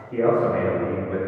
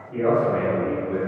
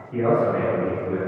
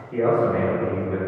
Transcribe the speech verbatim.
He also made a league with